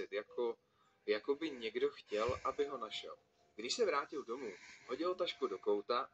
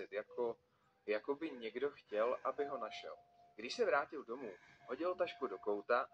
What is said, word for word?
pocit, jako, jako by někdo chtěl, aby ho našel. Když se vrátil domů, hodil tašku do kouta